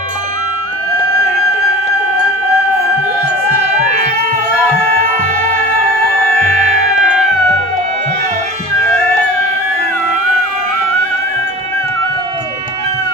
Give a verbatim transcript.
(no speech)